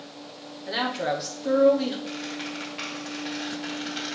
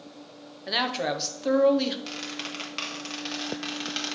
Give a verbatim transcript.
And after I was thoroughly